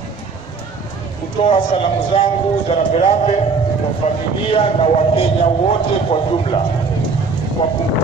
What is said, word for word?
Kutoa salamu zangu za rambirambi kwa familia na Wakenya wote kwa jumla kwa